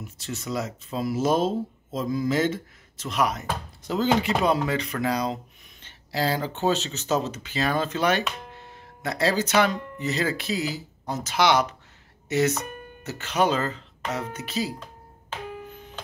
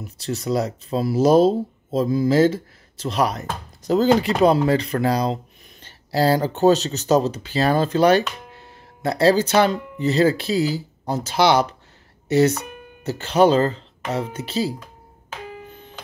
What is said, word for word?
to select from low or mid to high. So we're going to keep it on mid for now. And of course, you can start with the piano if you like. Now, every time you hit a key, on top is the color of the key.